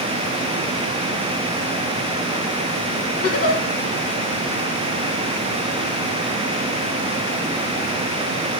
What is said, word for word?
(no speech)